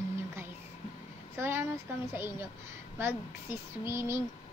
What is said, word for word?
inyo guys. So ayan, kami sa inyo. Mag-swimming